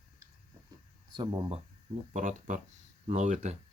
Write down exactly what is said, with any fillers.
Це бомба. Ну, пора тепер налити